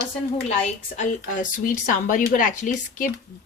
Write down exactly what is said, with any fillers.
person who likes a, a sweet sambar, you could actually skip